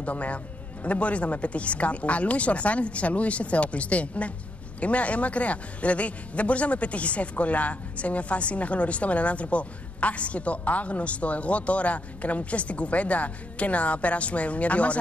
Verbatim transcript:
τομέα. Δεν μπορείς να με πετύχεις κάπου. Αλλού είσαι ορθάνηθη, αλλού είσαι θεόπληστη. Ναι. Είμαι, είμαι ακραία. Δηλαδή, δεν μπορείς να με πετύχεις εύκολα σε μια φάση να γνωριστώ με έναν άνθρωπο άσχετο, άγνωστο, εγώ τώρα και να μου πιάσει την κουβέντα και να περάσουμε μια-δύο ώρες.